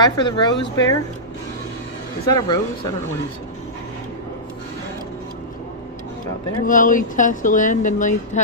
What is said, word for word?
Try for the rose bear. Is that a rose? I don't know what he's about there. Well, we tussle in and we